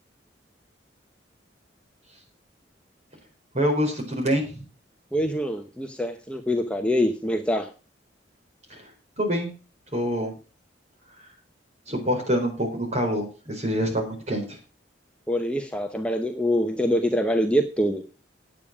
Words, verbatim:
Oi, Augusto, tudo bem? Oi, João, tudo certo, tranquilo, cara. E aí, como é que tá? Tô bem, tô suportando um pouco do calor. Esse dia está muito quente. Pô, nem me fala, trabalhador, o ventilador aqui trabalha o dia todo.